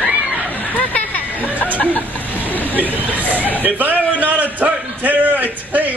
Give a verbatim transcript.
If I were not a tartan terror, I tell you